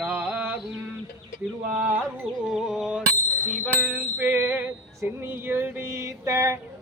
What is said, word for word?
திருவாரூர் சிவன் பேர் சென்னியில் வைத்த